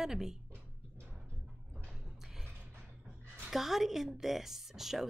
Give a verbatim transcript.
enemy. God in this shows